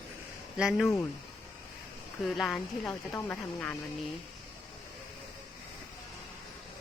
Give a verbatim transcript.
และนู่นคือร้านที่เราจะต้องมาทำงานวันนี้